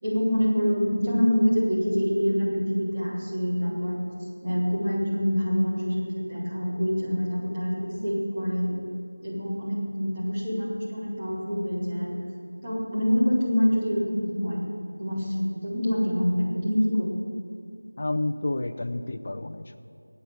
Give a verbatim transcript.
এবং মনে করো যেমন আমরা মুভিতে দেখি যে এলিয়েনরা পৃথিবীতে আসে, তারপর আহ, কোনো একজন ভালো মানুষের সাথে দেখা হয়, পরিচয় হয়, তারপর তারা তাকে সেভ করে এবং অনেক উম, তারপর সেই মানুষটা অনেক পাওয়ারফুল হয়ে যায়। তা মানে মনে করো তোমার যদি এরকম হয় তোমার সাথে, তখন তোমার কেমন লাগবে, তুমি কি করবে? আমি তো এটা নিতেই পারবো না, এসব